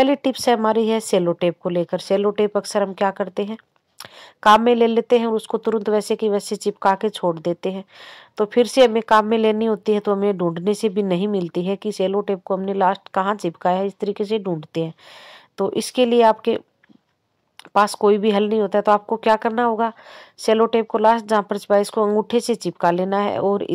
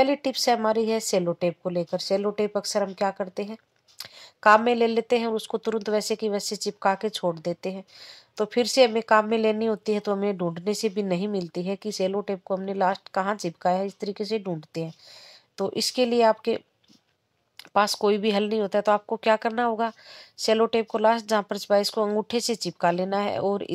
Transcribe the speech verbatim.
पहली टिप्स है हमारी है सेलो टेप को लेकर। सेलो टेप अक्सर हम क्या करते हैं, काम में ले लेते हैं और उसको तुरंत वैसे की वैसे चिपका के छोड़ देते हैं। तो फिर से हमें काम में लेनी होती है तो हमें ढूंढने से भी नहीं मिलती है कि सेलो टेप को हमने लास्ट कहाँ चिपकाया है, इस तरीके से ढूंढते हैं। तो इसके लिए आपके पास कोई भी हल नहीं होता है, तो आपको क्या करना होगा, सेलो टेप को लास्ट जहाँ पर चिपकाया इसको अंगूठे से चिपका लेना है और